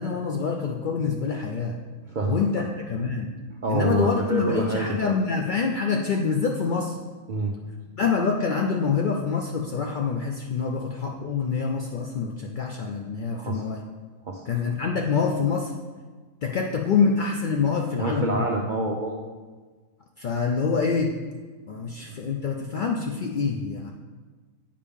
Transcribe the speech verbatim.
انا وانا صغير كانت الكوره بالنسبه لي حياه، وانت فاهمك. انت كمان. اه انما والله دلوقتي ما كل بقتش حاجه. حاجه من- فاهم، حاجه تشد بالذات في مصر. مم. مهما الواد كان عنده الموهبه في مصر بصراحه ما بحسش ان هو بياخد حقه، وان هي مصر اصلا ما بتشجعش على ان هي في حصل. مواهب. حصل. كان انت عندك مواهب في مصر تكاد تكون من احسن المواهب في مواد في العالم كله. العالم، اه والله. فاللي هو ايه، أنا مش ف... انت ما تفهمش في ايه يعني.